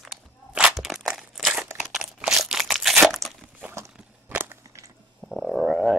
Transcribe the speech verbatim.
All right.